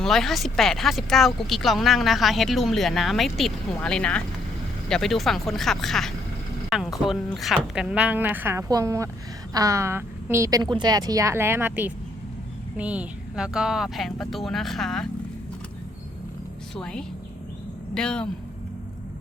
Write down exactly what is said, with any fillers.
ร้อยห้าสิบแปด ห้าสิบเก้ากุ๊กกิ๊กลองนั่งนะคะเฮดรูมเหลือนะไม่ติดหัวเลยนะเดี๋ยวไปดูฝั่งคนขับค่ะฝั่งคนขับกันบ้างนะคะพวกอ่ามีเป็นกุญแจอัจฉริยะและมาติดนี่แล้วก็แผงประตูนะคะสวยเดิม